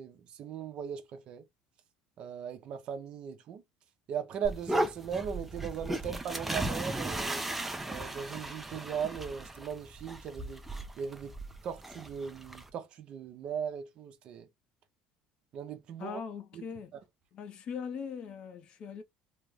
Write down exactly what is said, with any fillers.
C'est mon voyage préféré, euh, avec ma famille et tout. Et après la deuxième semaine, on était dans un hôtel pas loin de la mer, euh, dans une ville géniale, euh, c'était magnifique, il y avait des, il y avait des tortues, de, tortues de mer et tout, c'était l'un des plus beaux Ah, moments ok. que j'ai pu faire. Ah, je suis allé, euh, je suis allé